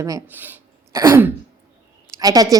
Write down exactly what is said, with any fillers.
attach